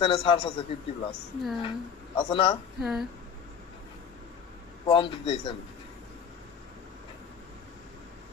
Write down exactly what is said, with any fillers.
এখানে সার্চ আছে fifty plus হ্যাঁ আছে না হ্যাঁ প্রম্পট দিয়েছেন